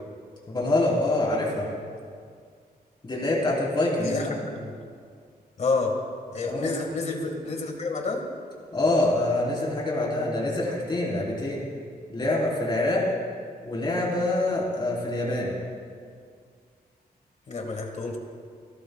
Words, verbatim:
فالهالا، اه عارفها. دي اللي هي بتاعت دي الفايكنجز. اخر. اه. هي اه نزل نزل نزل حاجه بعدها. اه آه، نزل حاجة بعدها، ده نزل حاجتين، لعبتين. لعبة في العراق، ولعبة آه، في اليابان. لا ما لعبتهمش.